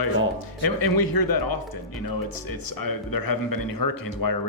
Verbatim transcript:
Right. Fall. And, and we hear that often. You know, it's it's I, there haven't been any hurricanes. Why are